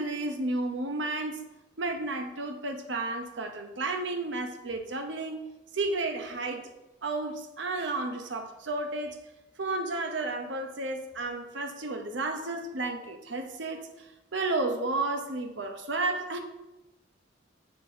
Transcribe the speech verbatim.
release new movements, midnight toothpaste pranks, curtain climbing, mass plate juggling, secret height outs, and laundry soft shortage, phone charger impulses, and festival disasters, blanket headsets, pillows wars, sleeper swaps, and